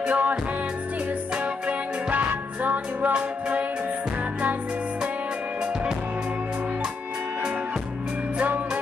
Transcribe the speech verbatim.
your hands to yourself and your eyes on your own plate. It's not nice to stare. Don't